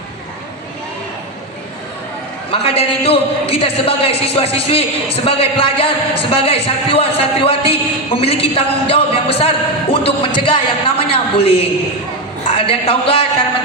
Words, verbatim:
Maka dari itu kita sebagai siswa-siswi, sebagai pelajar, sebagai santriwan-santriwati memiliki tanggung jawab yang besar untuk mencegah yang namanya bullying. Ada yang tahu nggak cara